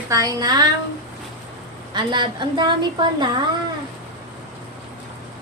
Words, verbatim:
Tayo ng alad. Ang dami pala.